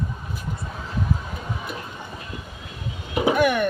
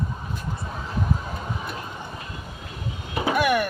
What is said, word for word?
Eh.